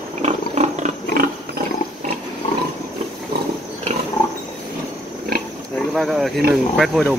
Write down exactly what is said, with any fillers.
Đấy các bác ạ, khi mình quét vôi đầu